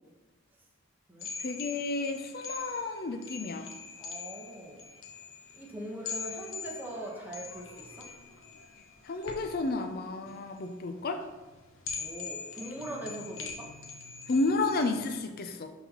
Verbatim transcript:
그래? 되게 순한 느낌이야. 어. 이 동물은 한국에서 잘 볼 수 있어? 한국에서는 아마 못 볼걸? 오, 동물원에서도 못 봐? 동물원에는 있을 수 있겠어.